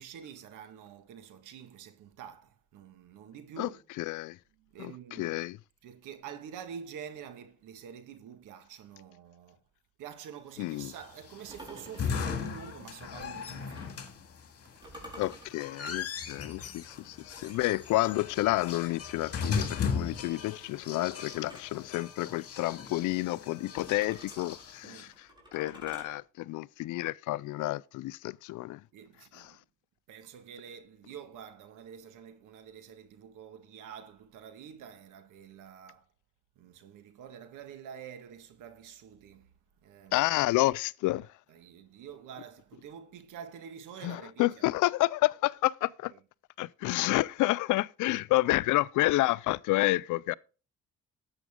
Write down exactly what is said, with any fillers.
lì saranno, che ne so, cinque sei puntate, non, non di più. Ok, Ehm, ok. Perché al di là dei generi, a me le serie T V piacciono, piacciono così, che Mm. sa- è come se fosse un film lungo, ma sono lungo. Ok, ok, sì, sì, sì, sì. Beh, quando ce l'hanno un inizio e una fine, perché come dicevi te ce ne sono altre che lasciano sempre quel trampolino po- ipotetico per, eh, per non finire e farne un altro di stagione. E penso che le, io guarda, una delle stagioni, una delle serie T V che ho odiato tutta la vita era quella, mm, se non mi ricordo, era quella dell'aereo dei sopravvissuti. Ehm, Ah, Lost! io, io, guarda, se potevo picchiare il televisore l'avrei picchiato. Mm. Vabbè, però quella ha fatto epoca.